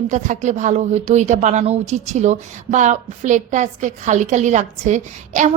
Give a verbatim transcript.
টা থাকলে ভালো হতো, এটা বানানো উচিত ছিল, বা প্লেটটা আজকে খালি খালি রাখছে এমন